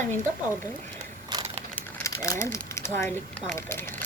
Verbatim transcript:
Paminta powder and garlic powder.